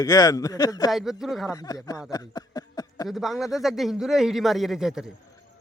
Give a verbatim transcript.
কেন যাইবে দূরে খারাপ দিয়ে মাতারি যদি বাংলাদেশ একদম হিন্দুরে হিড়ি মারিয়ে রেখে